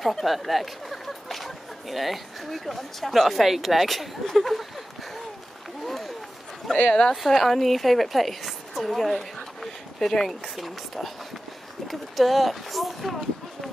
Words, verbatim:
proper leg, you know, we got not a fake leg. But yeah, that's like our new favourite place to go for drinks and stuff. Look at the ducks.